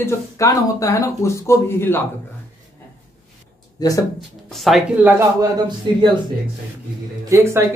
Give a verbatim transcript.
जो कान होता है ना उसको भी हिला देता है। जैसे साइकिल लगा हुआ है एकदम सीरियल से एक साइड की गिरेगा, एक साइकिल